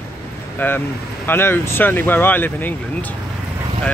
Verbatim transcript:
Um, I know certainly where I live in England,